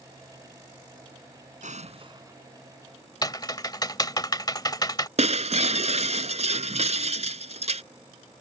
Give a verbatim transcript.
(no speech)